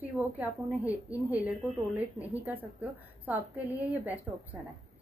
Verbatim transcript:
वो कि आप उन्हें इनहेलर को टॉलरेट नहीं कर सकते हो, सो आपके लिए ये बेस्ट ऑप्शन है।